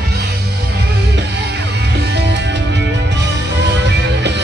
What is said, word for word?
(no speech)